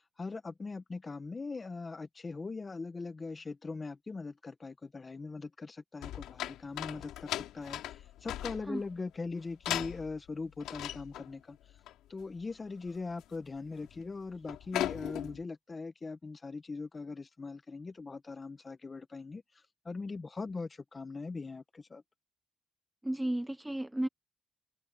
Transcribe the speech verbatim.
हर अपने-अपने काम में अ, अच्छे हो या अलग-अलग क्षेत्रों में आपकी मदद कर पाएँ। कोई पढ़ाई में मदद कर सकता है, कोई बाहरी काम में मदद कर सकता है। सबका हाँ। अलग-अलग कह लीजिए कि अ, स्वरूप होता है काम करने का। तो ये सारी चीज़ें आप ध्यान में रखिएगा और बाकी अ, मुझे लगता है कि आप इन सारी चीज़ों का अगर इस्तेमाल करेंगे तो बहुत आराम से आगे बढ़ पाएँगे और मेरी बहुत-बहुत शुभकामनाएँ भी हैं आपके साथ। जी, देखिए मैं